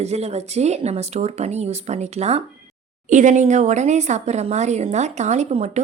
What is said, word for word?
ஃப்ரிட்ஜில் வச்சு நம்ம ஸ்டோர் பண்ணி யூஸ் பண்ணிக்கலாம். இதை நீங்கள் உடனே சாப்பிட்ற மாதிரி இருந்தால் தாளிப்பு மட்டும்